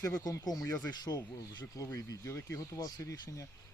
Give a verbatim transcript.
Після виконкому я зайшов в житловий відділ, який готував це рішення.